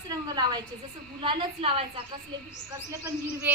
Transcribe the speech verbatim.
रंग लावायचे, जसं गुलालच लावायचा, कसले कसले पण हिरवे